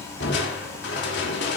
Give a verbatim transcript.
(no speech)